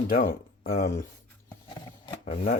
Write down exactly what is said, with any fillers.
don't. Um, I'm not